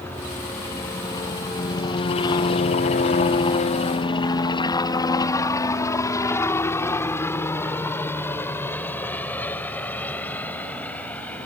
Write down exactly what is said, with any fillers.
(no speech)